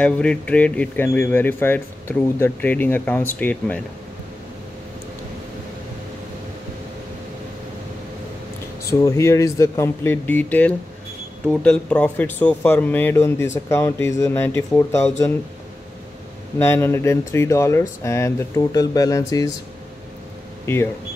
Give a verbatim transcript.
Every trade it can be verified through the trading account statement. So here is the complete detail. Total profit so far made on this account is ninety-four thousand nine hundred three dollars, and the total balance is here.